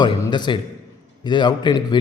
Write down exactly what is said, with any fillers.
இந்த சைடு இது அவுட்லைனுக்கு